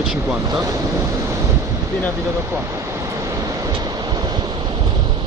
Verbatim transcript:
cinquanta. Vieni a video da qua.